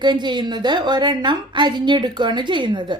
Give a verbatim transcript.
ചെയ്യുന്നത് ഒരെണ്ണം അരിഞ്ഞെടുക്കുകയാണ് ചെയ്യുന്നത്.